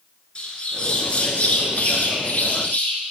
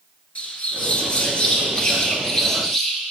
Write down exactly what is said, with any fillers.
(no speech)